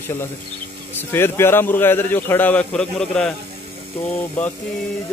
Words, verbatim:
माशाल्लाह से। सफ़ेद प्यारा मुर्गा इधर जो खड़ा हुआ है खुरक मुर्ग रहा है। तो बाकी